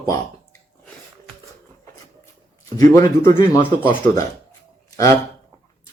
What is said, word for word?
পাপ। জীবনে দুটো জিনিস মানুষকে কষ্ট দেয়, এক